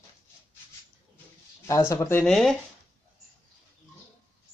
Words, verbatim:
Nah, seperti ini.